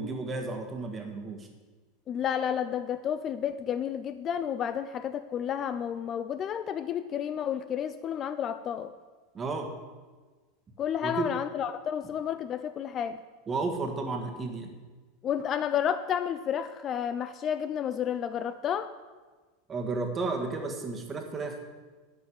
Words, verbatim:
بتجيبه جاهز على طول ما بيعملوهوش؟ لا لا لا، ده الجاتوه في البيت جميل جدا، وبعدين حاجاتك كلها مو- موجودة. انت بتجيب الكريمة والكريز كله من عند العطار. اه. كل حاجة من وتبقى عند العطار، والسوبر ماركت بقى فيه كل حاجة. واوفر طبعا اكيد يعني. وانت انا جربت اعمل فراخ آه، محشية جبنة موزاريلا، جربتها. اه جربتها قبل كده بس مش فراخ فراخ.